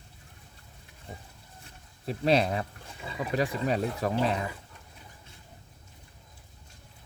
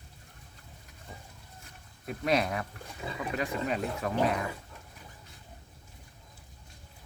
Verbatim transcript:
สิบแม่นะครับก็เป็นได้สิบแม่หรือสองแม่ครับ